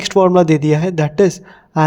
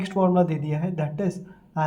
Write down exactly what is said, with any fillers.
next formula दे दिया है that is